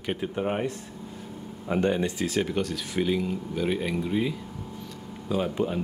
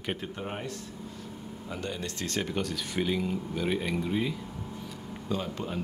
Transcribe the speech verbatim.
Catheterized under anesthesia because it's feeling very angry. So I put under